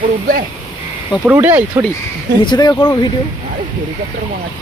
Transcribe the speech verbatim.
উপরে উঠবে উপরে উঠে যাই থোড়ি নিচে থেকে করবো ভিডিও। আরে হেলিকপ্টার মনে